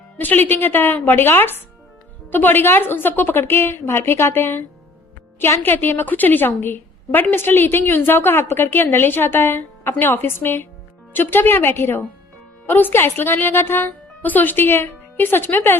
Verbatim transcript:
Mister लिटिंग कहता है bodyguards. तो बॉडीगार्ड्स उन सबको पकड़ के बाहर फेंक आते हैं। कियान कहती है मैं खुद चली जाऊंगी, बट मिस्टर लिटिंग युनजाओ का हाथ पकड़ के अंदर ले जाता है अपने ऑफिस में। चुपचाप यहाँ बैठी रहो। और उसके आइस लगाने लगा था। वो सोचती है ये सच में